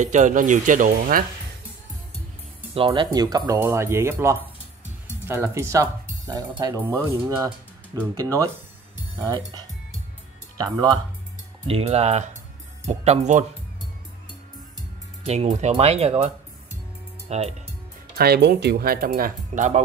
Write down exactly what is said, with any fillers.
để chơi nó nhiều chế độ ha. Lo nét nhiều cấp độ là dễ ghép loa. Đây là phía sau, đây có thay đổi mới những đường kết nối. Đấy, chạm loa, điện là một trăm vôn, dây nguồn theo máy nha các bác. Đấy, hai mươi bốn triệu hai trăm ngàn đã bao